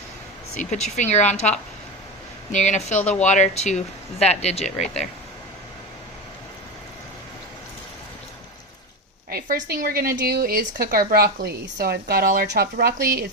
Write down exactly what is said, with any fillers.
So you put your finger on top, and you're going to fill the water to that digit right there. Alright, first thing we're going to do is cook our broccoli. So I've got all our chopped broccoli. It's